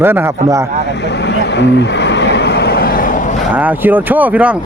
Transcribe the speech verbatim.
เด้อนะครับคุณว่าอืมอ่าขี่รถโชว์พี่น้อง